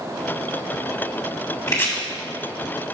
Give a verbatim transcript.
(no speech)